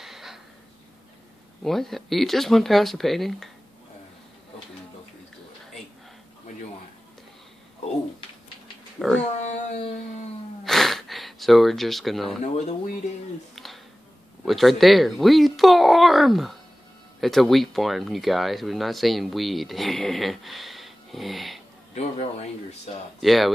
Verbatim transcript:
What? You just went past the painting? Uh, open both of these doors. Hey, what do you want? Oh. Or... So we're just gonna... I know where the weed is. What's right there? Weed farm! It's a wheat farm, you guys. We're not saying weed. Doorbell Ranger sucks. Yeah.